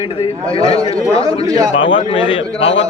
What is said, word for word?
భాగవత్ మీది భాగవత్